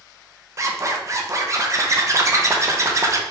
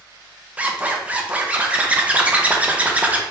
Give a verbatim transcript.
(no speech)